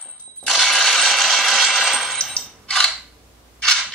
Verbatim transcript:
(no speech)